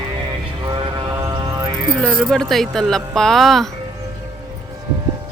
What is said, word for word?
Blur ಬರ್ತೈತಲ್ಲಪ್ಪ.